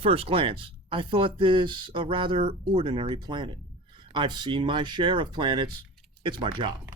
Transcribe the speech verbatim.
first glance, I thought this a rather ordinary planet. I've seen my share of planets. It's my job.